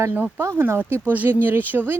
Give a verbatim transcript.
поживні речовини